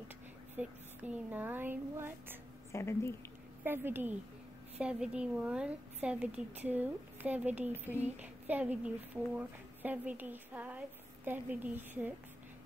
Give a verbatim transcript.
sixty-nine, what? seventy. seventy. seventy-one, seventy-two, seventy-three, seventy-four, seventy-five, seventy-six,